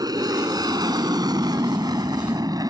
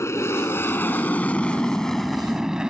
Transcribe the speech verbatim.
(no speech)